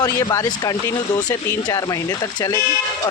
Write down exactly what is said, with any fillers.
और ये बारिश कंटिन्यू दो से तीन चार महीने तक चलेगी और